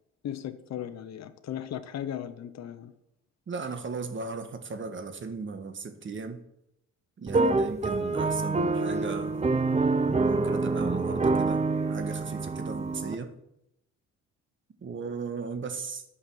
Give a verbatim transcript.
نفسك تتفرج عليه؟ اقترح لك حاجة ولا انت؟ لا انا خلاص بقى هروح اتفرج على فيلم آه، ست ايام. يعني ده يمكن احسن حاجة ممكن اتابعها النهاردة كده، حاجة خفيفة كده رومانسية وبس.